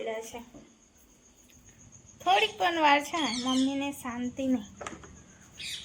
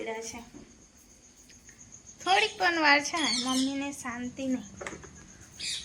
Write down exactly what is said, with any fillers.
છે થોડીક પણ વાર છે ને મમ્મીને શાંતિ નહીં.